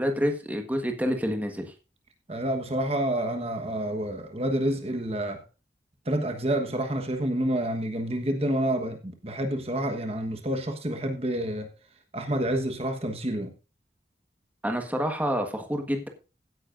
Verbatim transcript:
ولاد رزق الجزء التالت اللي نزل. لا بصراحة أنا آه، ولاد رزق الثلاث أجزاء بصراحة أنا شايفهم إنهم يعني جامدين جدا، وأنا ب- بحب بصراحة يعني على المستوى الشخصي بحب أحمد عز بصراحة في تمثيله. انا الصراحه فخور جدا